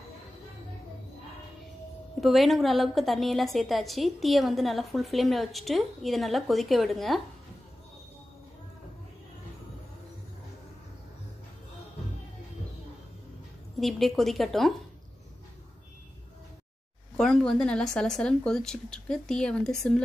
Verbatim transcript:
இப்போ வேணுங்கிற அளவுக்கு தண்ணியெல்லாம் சேர்த்தாச்சு. தீயை வந்து நல்லா ஃபுல் ஃப்ளேமில் வச்சுட்டு இதை நல்லா கொதிக்க விடுங்க. இது இப்படியே கொதிக்கட்டும். குழம்பு வந்து நல்லா சலசலன்னு கொதிச்சுக்கிட்டு இருக்கு. தீயை வந்து சிம்ல